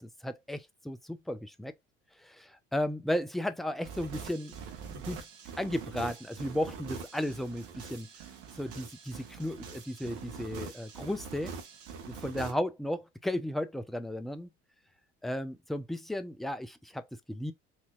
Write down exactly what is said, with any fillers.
Das hat echt so super geschmeckt. Ähm, weil sie hat's auch echt so 'n bisschen gut angebraten. Also, wir mochten das alle so mit bisschen so diese diese Knu äh, diese diese, äh, Kruste von der Haut noch, da kann ich mich heute noch dran erinnern. Ähm, so 'n bisschen ja, ich ich habe das geliebt.